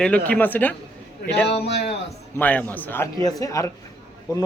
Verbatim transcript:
এলো কি মাছ এটা? এটা মায়া মাছ। মায়া মাছ। আর কি আছে? আর